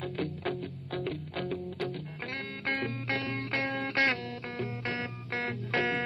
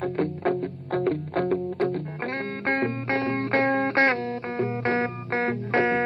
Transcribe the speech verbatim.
(no speech)